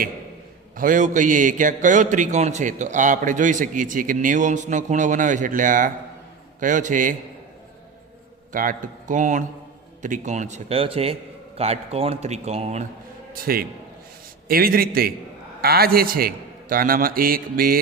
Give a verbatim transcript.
હવે એવું કહીએ કે આ કયો ત્રિકોણ છે, તો આ આપણે જોઈ શકીએ છીએ કે નેવું અંશનો ખૂણો બનાવે છે, એટલે આ કયો છે? કાટકોણ ત્રિકોણ છે. કયો છે? કાટકોણ ત્રિકોણ છે. એવી જ રીતે આ જે છે તો આનામાં એક બે